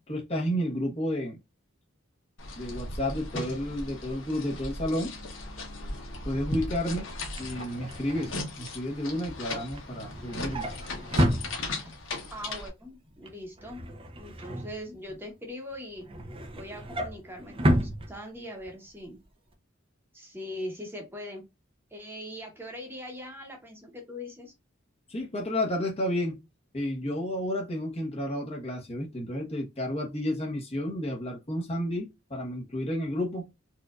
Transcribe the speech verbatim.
tú estás en el grupo de, de WhatsApp de todo el, de todo el grupo, de todo el salón, puedes ubicarme y me escribes, me escribes de una y cuadramos para reunirnos. Ah, bueno, listo. Entonces yo te escribo y voy a comunicarme con Sandy a ver si, si, si se puede. Eh, ¿Y a qué hora iría ya a la pensión que tú dices? Sí, cuatro de la tarde está bien. Eh, yo ahora tengo que entrar a otra clase, ¿viste? Entonces te cargo a ti esa misión de hablar con Sandy para me incluir en el grupo.